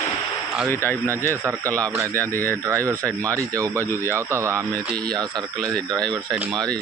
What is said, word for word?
આવી ટાઈપના છે સર્કલ. આપણે ત્યાંથી ડ્રાઈવર સાઈડ મારી છે, બાજુથી આવતા હતા અમેથી આ સર્કલેથી ડ્રાઈવર સાઈડ મારી